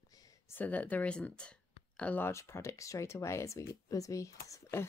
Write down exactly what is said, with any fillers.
so that there isn't a large product straight away as we as we uh,